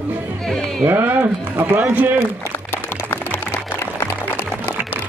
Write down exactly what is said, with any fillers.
Ja, applausje.